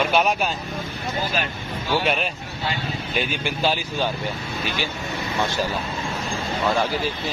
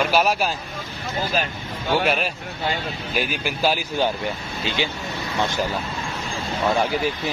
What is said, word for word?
और काला कहाँ है? वो कह रहे ले दिए पैंतालीस हजार रुपये। ठीक है माशाल्लाह। और आगे देखते हैं।